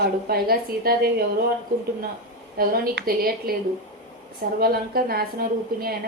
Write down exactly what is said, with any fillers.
పైగా సీతాదేవి ఎవరో అనుకుంటున్నా, ఎవరో నీకు తెలియట్లేదు. సర్వలంక నాశన రూపిణి అయిన